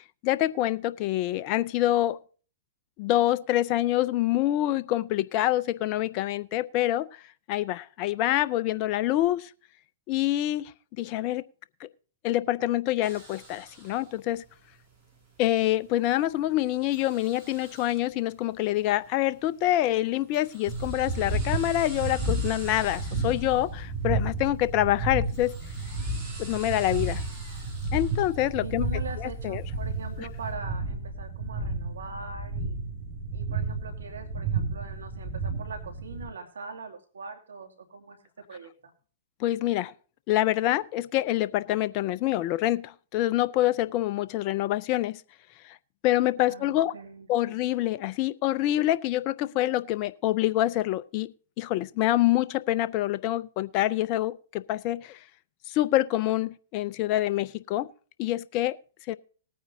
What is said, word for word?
Ya te cuento que han sido dos, tres años muy complicados económicamente, pero ahí va, ahí va, voy viendo la luz y dije: "A ver, q el departamento ya no puede estar así", ¿no? Entonces, eh, pues nada más somos mi niña y yo. Mi niña tiene ocho años y no es como que le diga: "A ver, tú te limpias y escombras la recámara, yo la cos", no, nada, so soy yo, pero además tengo que trabajar, entonces, pues no me da la vida. Entonces, lo ¿Y que cómo le empecé has a hacer. hecho, por ejemplo, para empezar como a renovar y y, por ejemplo, quieres, por ejemplo, eh, no sé, empezar por la cocina, o la sala, o los cuartos, o cómo es este proyecto? Pues mira, la verdad es que el departamento no es mío, lo rento, entonces no puedo hacer como muchas renovaciones, pero me pasó Ah, algo okey. horrible, así horrible, que yo creo que fue lo que me obligó a hacerlo y, híjoles, me da mucha pena, pero lo tengo que contar y es algo que pase supercomún en Ciudad de México, y es que se